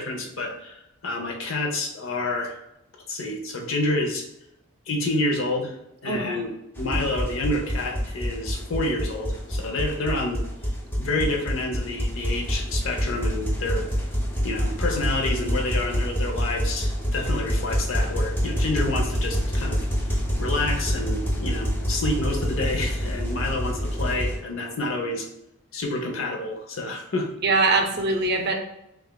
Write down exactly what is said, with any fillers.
difference, but uh, my cats are, let's see, so Ginger is eighteen years old, and oh. Milo, the younger cat, is four years old. So they're, they're on very different ends of the, the age spectrum, and their, you know, personalities and where they are in their, their lives definitely reflects that, where, you know, Ginger wants to just kind of relax and, you know, sleep most of the day, and Milo wants to play, and that's not always super compatible. So yeah, absolutely. I bet